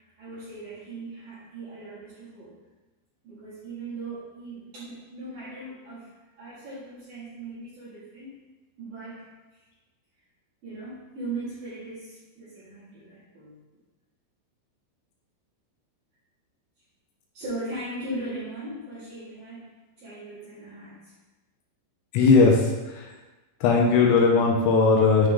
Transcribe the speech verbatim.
I would say that he ha- he allowed us to hope, because even though he, no matter of our circumstances may be so different, but you know, human spirit is the same everywhere. So thank you, Doraemon, for sharing our childhoods and our answer. Yes, thank you, Doraemon, for uh,